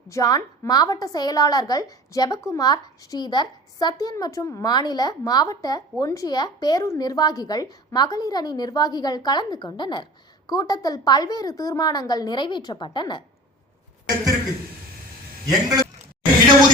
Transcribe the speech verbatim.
John, மாவட்ட செயலாளர்கள் ஜெபக்குமார், ஸ்ரீதர், சத்யன் மற்றும் மாநில, மாவட்ட, ஒன்றிய, பேரூர் நிர்வாகிகள், மகளிர் அணி நிர்வாகிகள் கலந்து கொண்டனர். கூட்டத்தில் பல்வேறு தீர்மானங்கள் நிறைவேற்றப்பட்டன.